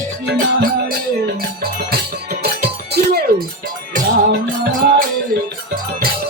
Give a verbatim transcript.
Hare Rama Hare